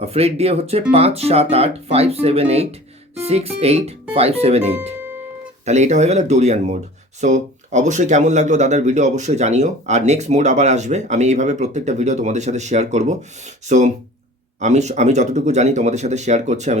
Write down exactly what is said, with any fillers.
Freight দিয়ে হচ্ছে পাঁচ সাত আট five seven eight six eight five seven eight. তাহলে এটা হয়ে গেল ডোরিয়ান মোড। সো অবশ্যই কেমন লাগলো দাদার ভিডিও অবশ্যই জানিও। আর নেক্সট মোড আবার আসবে, আমি এইভাবে প্রত্যেকটা ভিডিও তোমাদের সাথে শেয়ার করব। সো আমি আমি যতটুকু জানি তোমাদের সাথে শেয়ার করছি। আমি